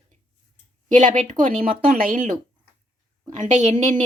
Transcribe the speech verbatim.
ఇలా పెట్టుకొని మొత్తం లైన్లు అంటే ఎన్నెన్ని